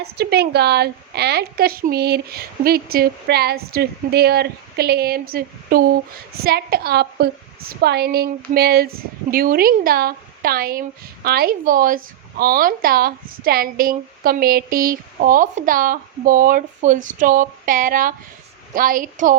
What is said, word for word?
West Bengal and Kashmir, which pressed their claims to set up spinning mills during the time I was on the standing committee of the board. Full stop. Para. I thought